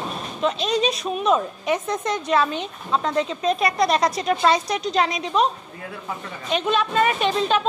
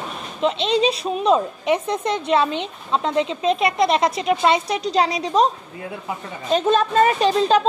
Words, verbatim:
তো এই যে সুন্দর এসএস এর যে আমি আপনাদেরকে পেট একটা দেখাচ্ছি, এটার প্রাইসটা একটু জানিয়ে দেবো। এগুলো আপনারা টেবিল টপ